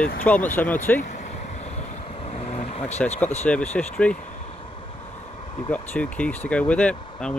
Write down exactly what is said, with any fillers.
twelve months M O T. Um, like I said, it's got the service history. You've got two keys to go with it, and we